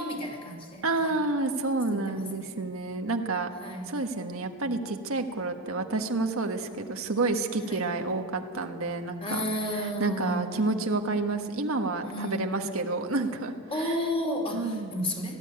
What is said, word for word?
みたいな感じで。ああ、そうなんですね。なんか、はい、そうですよね。やっぱりちっちゃい頃って私もそうですけど、すごい好き嫌い多かったんで、なんか、なんか気持ちわかります。今は食べれますけど、なんか。おー、あ、でもそれ